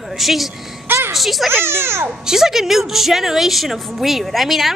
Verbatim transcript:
She's she's like a new she's like a new generation of weird. I mean, I don't